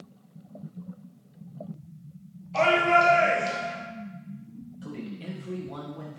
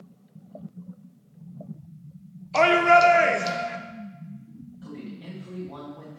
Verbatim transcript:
Are you ready? So did everyone with